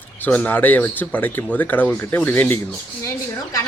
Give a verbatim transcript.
so அந்த அடையை வச்சு படைக்கும் போது கடவுள்கிட்ட இப்படி வேண்டிக்கணும் வேண்டிக்கணும்